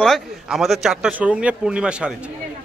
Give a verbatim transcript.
আমাদের চারটা শোরুম নিয়ে পূর্ণিমা শাড়ি।